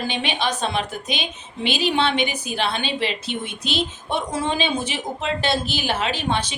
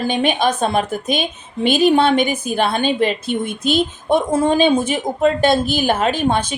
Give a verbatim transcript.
करने में असमर्थ थे। मेरी माँ मेरे सिरहाने बैठी हुई थी और उन्होंने मुझे ऊपर टंगी लाड़ी मासी